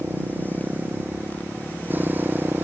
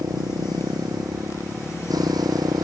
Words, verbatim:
(no speech)